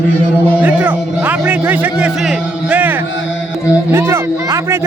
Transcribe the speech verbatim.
મિત્રો આપણે જોઈ શકીએ છીએ કે મિત્રો આપણે